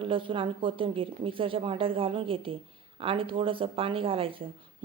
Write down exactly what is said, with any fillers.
लसूण आणि कोथिंबीर मिक्सरच्या भांड्यात घालून घेते आणि थोडंसं पाणी घालायचं.